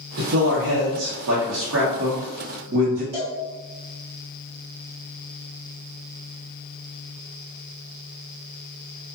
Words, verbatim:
to fill our heads like a scrapbook with